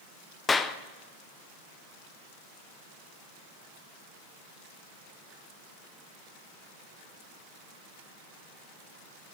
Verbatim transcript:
(no speech)